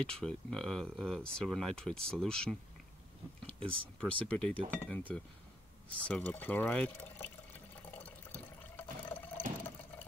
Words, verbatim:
nitrate, uh, uh, silver nitrate solution is precipitated into silver chloride.